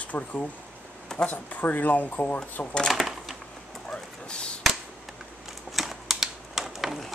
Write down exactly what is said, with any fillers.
It's pretty cool. That's a pretty long cord so far.